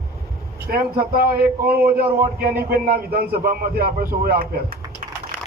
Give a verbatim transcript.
તેમ છતાં એકાણું હજાર વોટ જ્ઞાનીબેનના વિધાનસભામાંથી આપણે સૌએ આપ્યા.